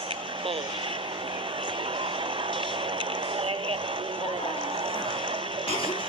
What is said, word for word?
Hmm.